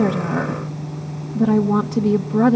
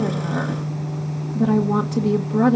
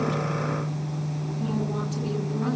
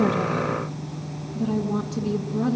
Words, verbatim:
to her, but I want to be a brother